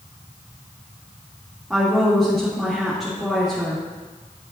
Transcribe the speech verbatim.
I rose and took my hat to quiet her.